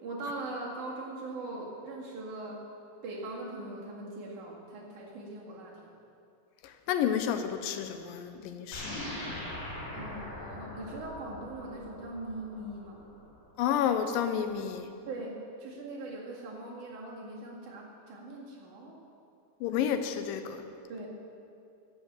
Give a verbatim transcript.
我到了高中之后，认识了北方的朋友，他们介绍才才推荐我辣条。那你们小时候吃什么零食？呃，你知道广东有那种叫咪咪吗？哦，我知道咪咪。对，就是那个有个小猫咪，然后里面像炸炸面条。我们也吃这个。对。